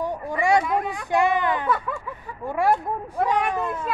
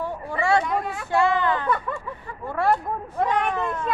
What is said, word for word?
Uragon siya. Uragon siya.